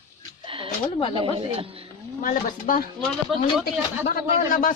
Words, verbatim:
Wala malabas eh. Malabas ba? Malabas ba? Bakit malabas?